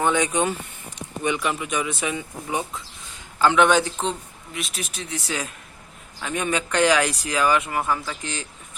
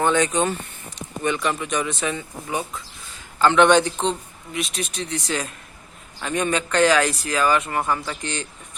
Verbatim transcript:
আসসালামাইকুম, welcome to জাউর Hossain blog. আমরা বাইদি খুব বৃষ্টি বৃষ্টি দিছে, আমিও মেক্কায় আইছি। আওয়ার সময় খাম থাকি